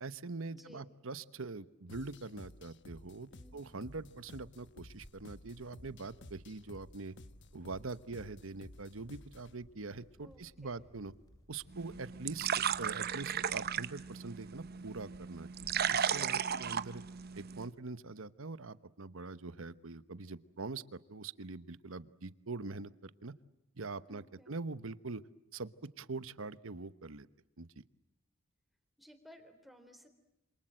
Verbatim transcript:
ऐसे में जब आप जी, ट्रस्ट बिल्ड करना चाहते हो तो हंड्रेड परसेंट अपना कोशिश करना चाहिए। जो आपने बात कही, जो आपने वादा किया है देने का, जो भी कुछ आपने किया है, छोटी सी ओके, बात क्यों ना, उसको एटलीस्ट एटलीस्ट आप हंड्रेड परसेंट देकर ना पूरा करना चाहिए। इससे आपके अंदर एक कॉन्फिडेंस आ जाता है और आप अपना बड़ा जो है कोई कभी जब प्रॉमिस करते हो उसके लिए बिल्कुल आप जी तोड़ मेहनत करके ना, या अपना कहते ओके। हैं ना वो बिल्कुल सब कुछ छोड़ छाड़ के वो कर लेते हैं जी। जी, पर प्रॉमिस